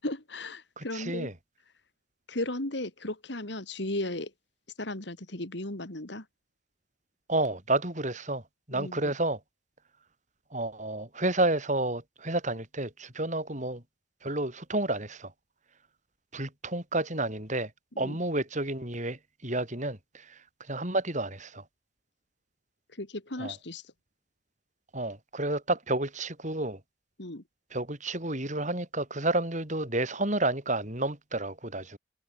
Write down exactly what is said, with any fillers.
그런데 그치. 그런데 그렇게 하면 주위의 사람들한테 되게 미움받는다? 어, 나도 그랬어. 난 음, 그래서, 어, 회사에서, 회사 다닐 때 주변하고 뭐 별로 소통을 안 했어. 불통까진 아닌데, 음. 업무 외적인 이, 이야기는 그냥 한마디도 안 했어. 그게 편할 어, 수도 있어. 어. 그래서 딱 벽을 치고, 음, 벽을 치고 일을 하니까 그 사람들도 내 선을 아니까 안 넘더라고, 나중에.